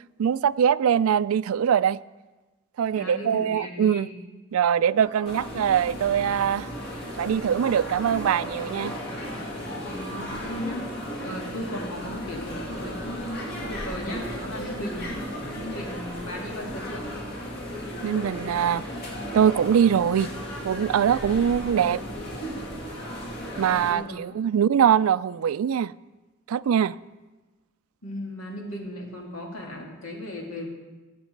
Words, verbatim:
Muốn xách dép lên, a, đi thử rồi đây. Thôi thì để À, đi tôi thử a nè. ừm, rồi để tôi cân nhắc rồi tôi, a, phải đi thử mới được. Cảm ơn bà nhiều nha. Cân nhắc, ờ, tôi còn một món điểm rồi nhá. Bình bình bà đi bao giờ chưa? Ninh Bình, à, tôi cũng đi rồi, cũng ở đó cũng đẹp, mà, kiểu, núi non rồi hùng vĩ nha, thích nha. Ừm, mà Ninh Bình lại còn có cả cái về về